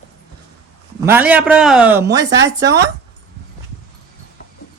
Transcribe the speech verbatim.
માલી આપણે મોય સાસ છે હો